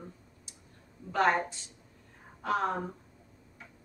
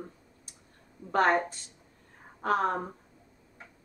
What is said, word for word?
but um,